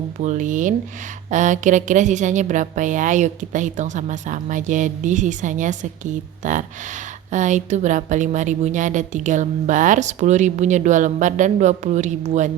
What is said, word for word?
kumpulin uh, kira-kira sisanya berapa ya, yuk kita hitung sama-sama. Jadi sisanya sekitar uh, itu berapa, lima ribunya ada tiga lembar, sepuluh ribunya dua lembar, dan dua puluh ribuan